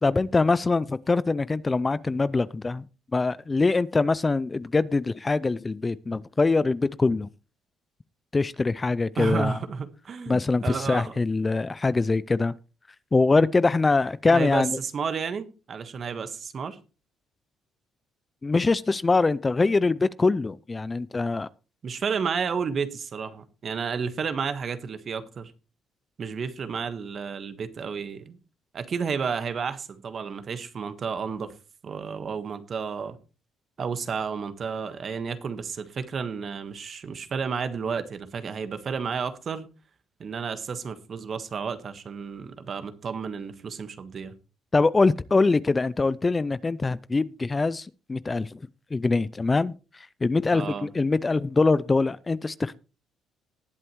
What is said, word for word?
طب انت مثلا فكرت انك انت لو معاك المبلغ ده، ما ليه انت مثلا تجدد الحاجة اللي في البيت، ما تغير البيت كله، تشتري حاجة كده مثلا في اه، الساحل، آه، حاجة زي كده. وغير كده احنا كام هيبقى يعني. استثمار يعني، علشان هيبقى استثمار. مش استثمار، انت غير البيت كله يعني انت. مش فارق معايا اول بيت الصراحة، يعني أنا اللي فارق معايا الحاجات اللي فيه اكتر. مش بيفرق معايا ال- البيت قوي. اكيد هيبقى هيبقى احسن طبعا لما تعيش في منطقة انضف، او منطقة اوسع، او منطقة ايا يكن. بس الفكرة ان مش مش فارق معايا دلوقتي. انا فاكر هيبقى فارق معايا اكتر ان انا استثمر فلوس باسرع وقت، عشان ابقى مطمن ان فلوسي مش هتضيع. طب قلت قول لي كده، انت قلت لي انك انت هتجيب جهاز مئة ألف جنيه، تمام؟ ال مئة ألف جن- اه، ال مئة ألف دولار دول انت استخ...